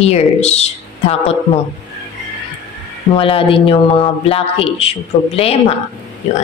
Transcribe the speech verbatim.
fears, takot mo. Mawala din yung mga blockage, yung problema, yung